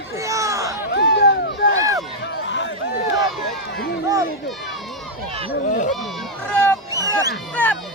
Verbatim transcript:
Stop!